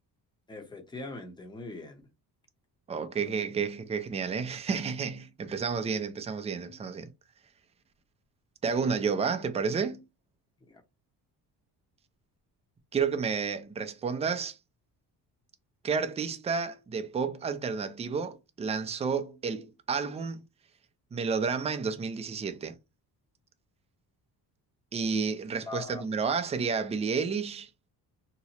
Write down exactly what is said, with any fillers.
Efectivamente, muy bien. Oh, qué, qué, qué- qué genial, ¿eh? Empezamos bien, empezamos bien, empezamos bien. Te hago una yo, ¿va? ¿Te parece? Ya. Quiero que me respondas, ¿qué artista de pop alternativo lanzó el álbum Melodrama en dos mil diecisiete? Y respuesta número A sería Billie Eilish,